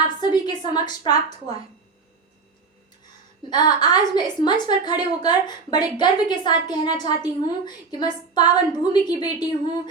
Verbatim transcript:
आप सभी के समक्ष प्राप्त हुआ है। आज मैं इस मंच पर खड़े होकर बड़े गर्व के साथ कहना चाहती हूँ कि मैं पावन भूमि की बेटी हूँ।